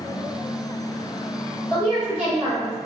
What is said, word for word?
But we are forgetting our roots.